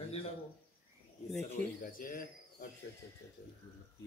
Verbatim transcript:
देखिए। अच्छा अच्छा अच्छा अच्छा।